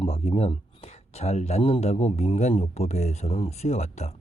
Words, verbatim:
먹이면 잘 낫는다고 민간요법에서는 쓰여왔다.